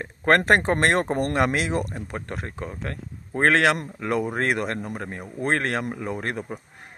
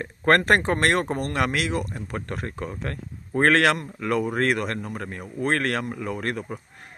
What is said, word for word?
Cuenten conmigo como un amigo en Puerto Rico, ¿ok? William Lourido es el nombre mío. William Lourido.